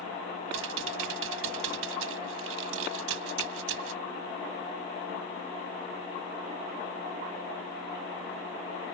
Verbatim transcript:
(no speech)